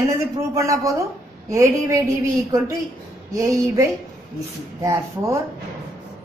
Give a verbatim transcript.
என்னது ப்ரூவ் பண்ணா போதும் A D by D V equal to A E by B C. Therefore